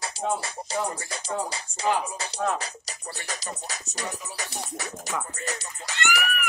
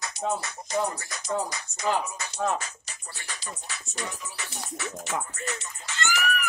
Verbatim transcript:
Toma, toma, toma, ah, ah.